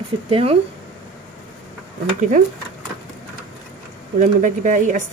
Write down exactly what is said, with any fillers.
بتاعه اهو كده. ولما باجي بقى ايه